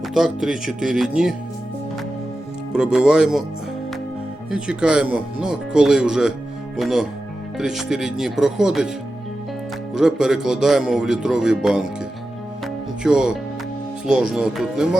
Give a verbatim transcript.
Отак три-чотири дні пробиваємо і чекаємо. Ну, коли вже воно три-чотири дні проходить, вже перекладаємо в літрові банки. Нічого сложного тут немає.